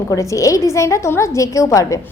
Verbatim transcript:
করেছি। এই ডিজাইনটা তোমরা যে কেউ পারবে।